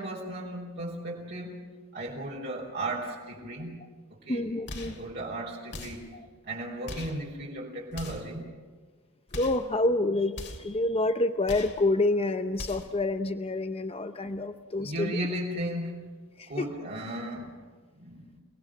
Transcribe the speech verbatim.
personal perspective, I hold a arts degree. Okay, I hold a arts degree, and I'm working in the field of technology. Oh, how? Like, do you not require coding and software engineering and all kind of those You degrees? really think code? Uh,